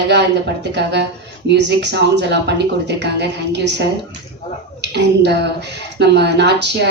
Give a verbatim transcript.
இந்த படத்துக்காக music songs எல்லாம் பண்ணி கொடுத்துருக்காங்க. Thank you sir. அண்ட் நம்ம நாச்சியா